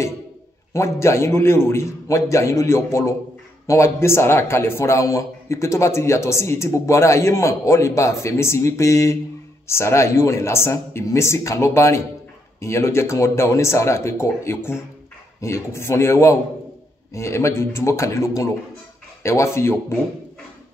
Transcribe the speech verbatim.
wọ́n jà yín lólè ròrí wọ́n jà yín lólè ọpọlọ wọ́n wá gbé sàrà kalẹ̀ fúnra wọn wípé tó bá ti yàtọ̀ sí tí gbogbo ara ayé mọ̀ ọ́ lè bá àfẹ̀mí sí wípé sàrà yóò rìn lásán ìmísí kan ló bá rìn ìyẹn ló jẹ́ kí wọ́n dá ọ ní sàrà pé kọ èkú èkú funfun ni ẹ wá o ẹ má jò jùmọ̀ kànlélógún lọ ẹ wá fi yọ̀pọ̀